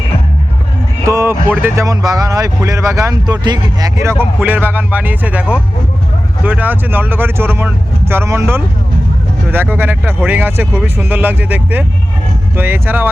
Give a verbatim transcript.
তো পরিদের যেমন বাগান হয় ফুলের বাগান, তো ঠিক একই রকম ফুলের বাগান বানিয়েছে দেখো। তো এটা হচ্ছে নলডোগাড়ি চরমণ্ডল। তো দেখো এখানে একটা হরিণ আছে, খুবই সুন্দর লাগছে দেখতে। তো এছাড়াও